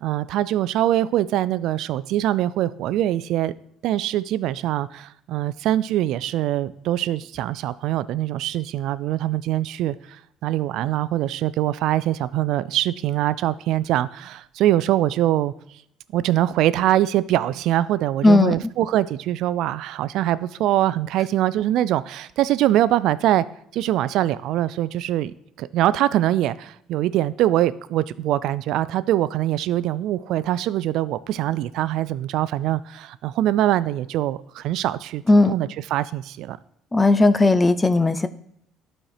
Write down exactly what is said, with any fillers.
呃，它就稍微会在那个手机上面会活跃一些，但是基本上，呃，三句也是都是讲小朋友的那种事情啊，比如说他们今天去哪里玩了，或者是给我发一些小朋友的视频啊、照片这样。所以有时候我就我只能回他一些表情啊，或者我就会嗯。附和几句说：“哇，好像还不错哦，很开心哦。”就是那种，但是就没有办法再继续往下聊了，所以就是可然后他可能也有一点对我也我觉我感觉啊，他对我可能也是有一点误会，他是不是觉得我不想理他还是怎么着，反正，呃，后面慢慢地也就很少去主动嗯。地去发信息了。完全可以理解你们现